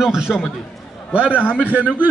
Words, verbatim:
خوش آمدید. و همه خیلی